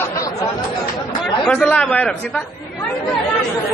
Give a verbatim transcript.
कस्तो लाग्यो भएर सीता?